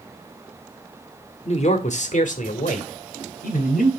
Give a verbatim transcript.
New York was scarcely awake. Even Newt